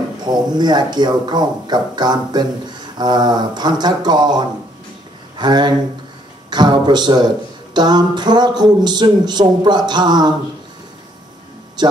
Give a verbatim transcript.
ผมเนี่ยเกี่ยวข้องกับการเป็นพันธกรแห่งข่าวประเสริฐตามพระคุณซึ่งทรงประทาน